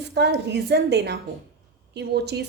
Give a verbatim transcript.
इसका रीज़न देना हो कि वो चीज़